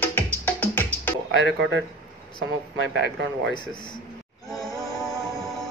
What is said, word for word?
So I recorded some of my background voices.